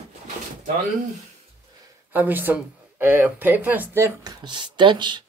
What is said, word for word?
Dann habe ich so ein äh, Paper Stitch